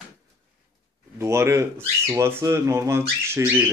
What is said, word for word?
Duvarı sıvası normal şey değil.